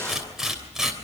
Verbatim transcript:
(no speech)